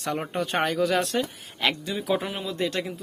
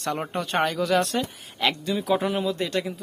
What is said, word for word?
সালোয়ারটা হচ্ছে আড়াই গজে আছে, একদমই কটনের মধ্যে। এটা কিন্তু